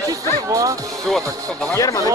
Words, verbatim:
Чисто. Все, так, все, давай. Герман,